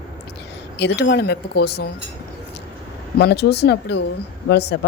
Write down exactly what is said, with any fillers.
ఎదుటి వాళ్ళ మెప్పు కోసం మనం చూసినప్పుడు వాళ్ళ